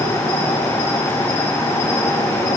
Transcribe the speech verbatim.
(no speech)